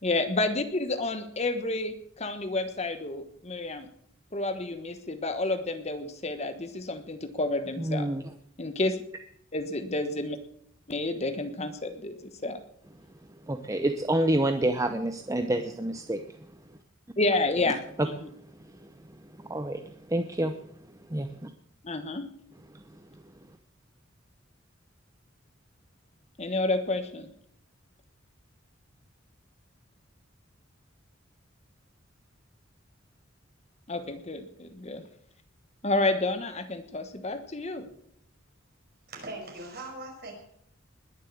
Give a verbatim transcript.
Yeah, but this is on every county website, though, Miriam. Probably you missed it, but all of them, they would say that this is something to cover themselves. Mm. In case there's a, there's a made, they can cancel it itself. Okay, it's only when they have a mistake, there's a mistake. Yeah, yeah. Okay. All right, thank you. Yeah. Uh-huh. Any other questions? Okay, good, good, good. All right, Donna, I can toss it back to you. Thank you, Hawa. Thank